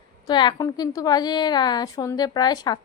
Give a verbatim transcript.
তো এখন কিন্তু বাজে সন্ধে প্রায় সাত